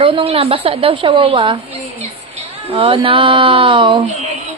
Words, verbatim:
Marunong na, basa daw siya, Wawa. Oh no.